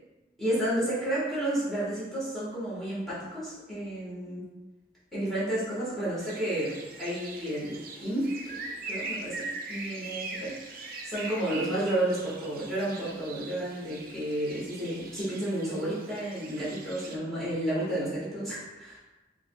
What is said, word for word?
Y hasta donde sé, creo que los verdecitos son como muy empáticos en, en diferentes cosas. Bueno, sé que ahí el I N F P, creo que me parece, I N F P, son como los más llorones por todo, lloran por todo, lloran de que si, si, si piensan en su abuelita, en gatitos, en la, en la abuelita de los gatitos.